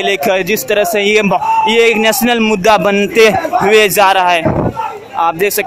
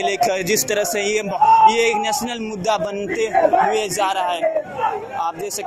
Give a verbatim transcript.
लेकर जिस तरह से ये ये एक नेशनल मुद्दा बनते हुए जा रहा है, आप देख सकते